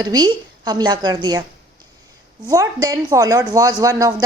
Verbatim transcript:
भी हमला कर दिया. What then followed was one of the